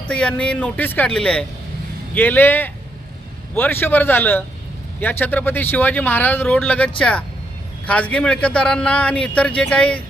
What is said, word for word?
यांनी नोटीस काढलेली आहे. गेले वर्षभर झालं या छत्रपती शिवाजी महाराज रोड लगतच्या खाजगी मिळकतदारांना आणि इतर जे काही